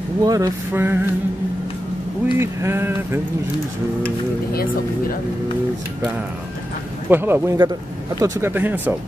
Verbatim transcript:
What a friend we have in Jesus. The hand soap you get on. Bow. Wait, hold up. We ain't got the. I thought you got the hand soap.